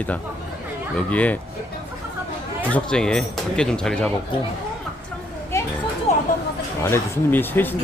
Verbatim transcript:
여기에 구석쟁이에 밖에 좀 자리 잡았고, 네. 안에 손님이 셋인데